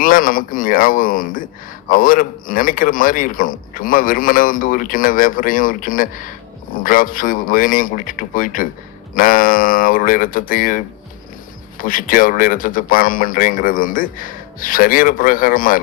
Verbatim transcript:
எல்லாம் நமக்கு ஞாபகம் வந்து அவரை நினைக்கிற மாதிரி இருக்கணும். சும்மா வெறுமனை வந்து ஒரு சின்ன வேப்பரையும் ஒரு சின்ன ட்ராப்ஸு வேனையும் குடிச்சிட்டு போயிட்டு நான் அவருடைய ரத்தத்தை புசித்து அவருடைய ரத்தத்தை பானம் பண்ணுறேங்கிறது வந்து சரீர பிரகாரமாக